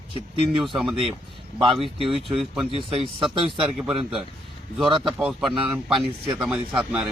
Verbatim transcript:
तीन दिवसामध्ये बावीस तेवीस चोवीस पंचवीस सव्वीस सत्तावीस तारखेपर्यंत जोराचा पाऊस पडणार आणि पाणी शेतामध्ये साचणार आहे।